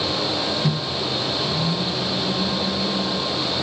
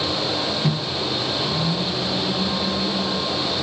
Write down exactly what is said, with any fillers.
(no speech)